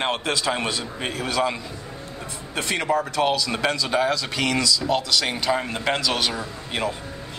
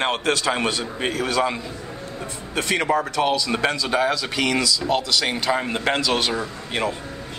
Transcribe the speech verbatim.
Now at this time was he was on the phenobarbitals and the benzodiazepines all at the same time. And the benzos are, you know,